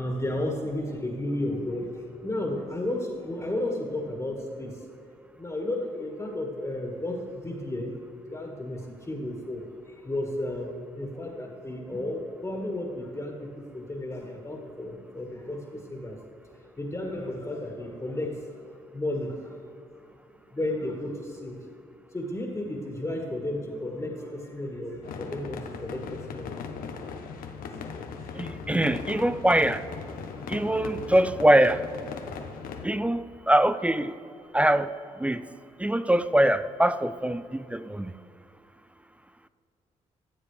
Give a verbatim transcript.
as they are all singing to the glory of God. Now, I want I want us to talk about this. Now, you know, the fact of uh, what V D N, God the message for, was uh, the fact that they all, probably what they drag people for generally about for, for the gospel singers, they drag them for the fact that they collect money when they go to sing. So, do you think it is right for them to collect testimony or for them not to collect testimony? Even choir, even church choir, even uh, okay, I have wait, even church choir, pastor fund give them money.